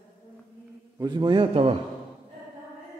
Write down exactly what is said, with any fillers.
Hoje de manhã estava...